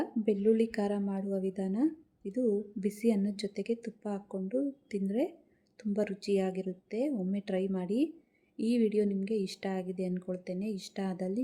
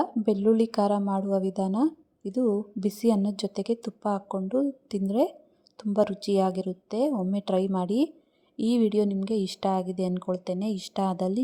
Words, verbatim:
ಬೆಳ್ಳುಳ್ಳಿ ಖಾರ ಮಾಡುವ ವಿಧಾನ. ಇದು ಬಿಸಿ ಅನ್ನದ ಜೊತೆಗೆ ತುಪ್ಪ ಹಾಕ್ಕೊಂಡು ತಿಂದರೆ ತುಂಬ ರುಚಿಯಾಗಿರುತ್ತೆ. ಒಮ್ಮೆ ಟ್ರೈ ಮಾಡಿ. ಈ ವಿಡಿಯೋ ನಿಮಗೆ ಇಷ್ಟ ಆಗಿದೆ ಅಂದ್ಕೊಳ್ತೇನೆ. ಇಷ್ಟ ಆದಲ್ಲಿ